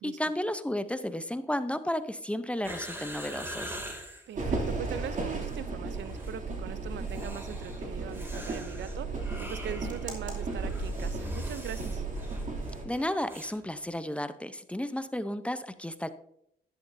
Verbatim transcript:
Y Listo. cambia los juguetes de vez en cuando para que siempre le resulten novedosos. Perfecto, pues te agradezco mucho esta información. Espero que con esto mantenga más entretenido a mi perro y a mi gato y pues que disfruten más de estar aquí en casa. Muchas gracias. De nada, es un placer ayudarte. Si tienes más preguntas, aquí está